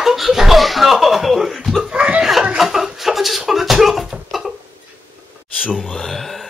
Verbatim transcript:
Oh no! I just want to jump. Somewhere